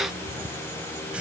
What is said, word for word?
(no speech)